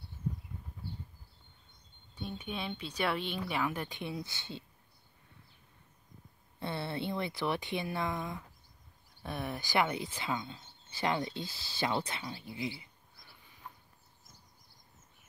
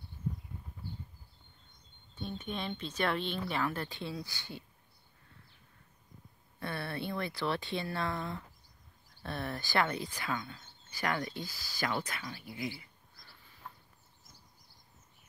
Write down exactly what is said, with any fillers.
今天比较阴凉的天气，呃，因为昨天呢，呃，下了一场，下了一小场雨，